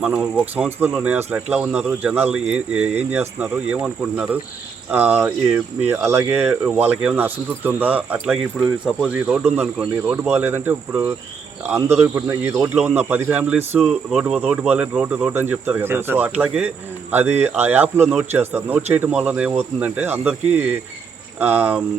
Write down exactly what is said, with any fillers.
మనం ఒక సంవత్సరంలోనే అసలు ఎట్లా ఉన్నారు, జనాలు ఏం చేస్తున్నారు, ఏమనుకుంటున్నారు, అలాగే వాళ్ళకి ఏమైనా అసంతృప్తి ఉందా. అట్లాగే ఇప్పుడు సపోజ్ ఈ రోడ్డు ఉందనుకోండి, రోడ్డు బాగాలేదంటే ఇప్పుడు అందరూ ఇప్పుడు ఈ రోడ్లో ఉన్న పది ఫ్యామిలీస్ రోడ్డు రోడ్డు బాగాలేదు రోడ్డు రోడ్డు అని చెప్తారు కదా. సో అట్లాగే అది ఆ యాప్లో నోట్ చేస్తారు. నోట్ చేయటం వల్ల ఏమవుతుందంటే అందరికీ